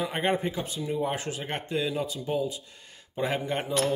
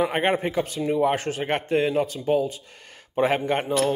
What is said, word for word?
I got to pick up some new washers. I got the nuts and bolts, but I haven't got no